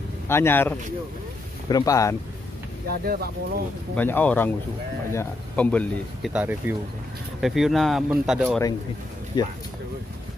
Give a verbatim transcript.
Anyar. Berempaan. Ya ada Pak Polo. Banyak orang usul, banyak pembeli. Kita review. Reviewnya pun tak ada orang sih. Ya.